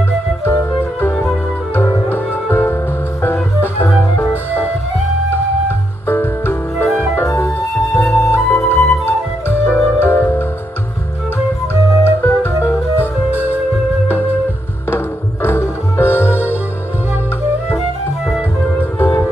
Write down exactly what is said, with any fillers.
(no speech)